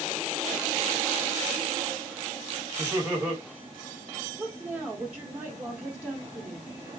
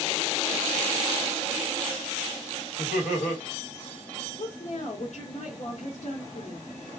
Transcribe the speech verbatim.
Look now what your night walk has done for you.